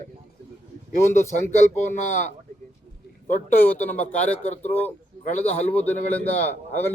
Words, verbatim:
ಈ ಒಂದು ಸಂಕಲ್ಪವನ್ನ ತೊಟ್ಟು ಇವತ್ತು ನಮ್ಮ ಕಾರ್ಯಕರ್ತರು ಕಳೆದ ಹಲವು ದಿನಗಳಿಂದ